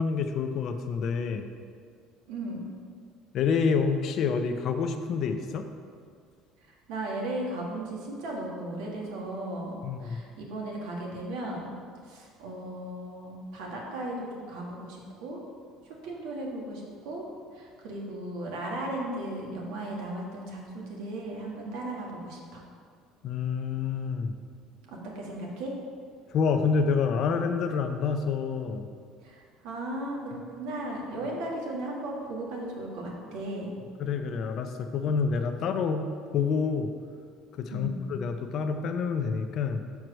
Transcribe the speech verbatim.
하는 게 좋을 것 같은데 응. 엘에이 혹시 어디 가고 싶은 데 있어? 나 엘에이 가본 지 진짜 너무 오래돼서 음. 이번에 가게 되면 어, 바닷가에도 좀 가보고 싶고 쇼핑도 해보고 싶고 그리고 라라랜드 영화에 나왔던 장소들을 한번 따라가 보고 싶어. 음, 어떻게 생각해? 좋아. 근데 내가 라라랜드를 안 봐서. 아, 그렇구나. 여행 가기 전에 한번 보고 가도 좋을 것 같아. 그래, 그래, 알았어. 그거는 내가 따로 보고 그 장소를 음. 내가 또 따로 빼놓으면 되니까.